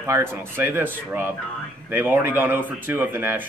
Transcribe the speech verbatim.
Pirates, and I'll say this, Rob, they've already gone oh for two of the national